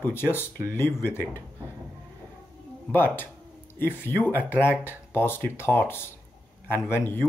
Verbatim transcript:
to just live with it. But if you attract positive thoughts, and when you